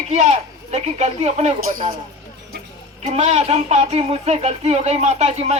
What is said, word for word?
किया, लेकिन गलती अपने को बता रहा कि मैं अधम पापी, मुझसे गलती हो गई माता जी, मैं